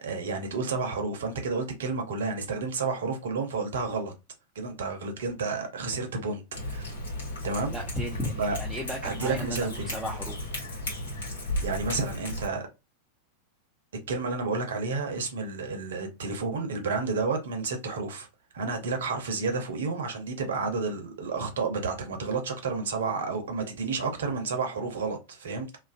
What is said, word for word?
آه، يعني تقول سبع حروف، فانت كده قلت الكلمة كلها، يعني استخدمت سبع حروف كلهم فقلتها غلط، كده انت غلط، كده انت خسرت بونت. تمام. لا تاني تاني، يعني ايه بقى كان فهحكي معايا لك ان انا مثال اقول تاني. سبع حروف؟ يعني مثلا انت الكلمة اللي انا بقولك عليها اسم ال- ال- التليفون البراند دوت من ست حروف، انا هديلك حرف زيادة فوقيهم عشان دي تبقى عدد ال- الاخطاء بتاعتك، ما تغلطش اكتر من سبع، او ما تدينيش اكتر من سبع حروف غلط، فهمت؟